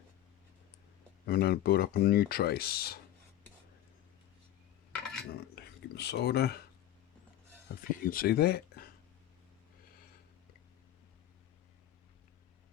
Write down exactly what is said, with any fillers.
I'm going to build up a new trace. Right, give me solder. If you can see that.